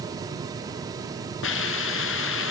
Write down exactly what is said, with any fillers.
(no speech)